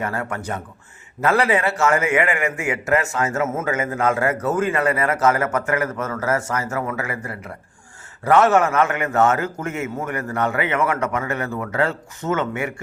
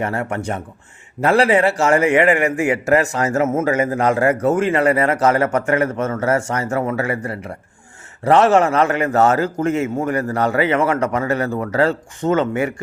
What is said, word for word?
பஞ்சாங்கம். நல்ல நேரம் காலையில் ஏழரைலேருந்து எட்டரை, சாயந்தரம் மூன்றரைலேருந்து நாலரை. கௌரி நல்ல நேரம் காலையில் பத்தரைலேருந்து பதினொன்றரை, சாயந்தரம் ஒன்றரைலேருந்து ரெண்டரை. ராகாலம் நாலரைலேருந்து ஆறு, குளிகை மூணுலேருந்து நாலரை, யமகண்டம் பன்னெண்டுலேருந்து ஒன்றரை, சூலம் மேற்கு